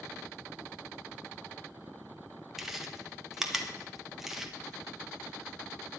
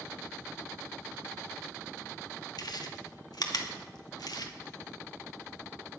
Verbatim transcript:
(no speech)